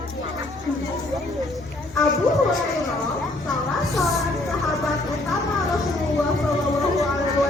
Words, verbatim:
Abu Hurairah, salah seorang sahabat utama Rasulullah shallallahu alaihi wasallam